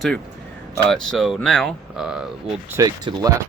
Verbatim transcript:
Two. Uh, so now uh, we'll take to the last